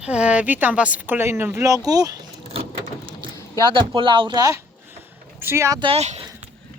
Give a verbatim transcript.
E, witam Was w kolejnym vlogu. Jadę po Laurę. Przyjadę